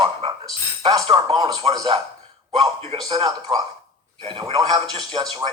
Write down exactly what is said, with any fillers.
talk about this. Fast start bonus, what is that? Well, you're going to send out the product. Okay, now we don't have it just yet, so right